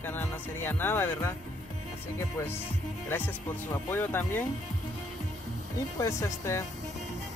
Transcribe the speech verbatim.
canal no sería nada, ¿verdad? Así que pues gracias por su apoyo también. Y pues este